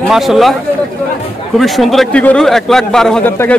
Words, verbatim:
মাশাআল্লাহ খুবই সুন্দর একটি গরু এক লাখ বারো হাজার টাকা